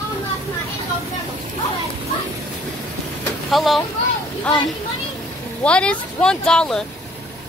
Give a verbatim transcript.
Hello. Um, what is one dollar?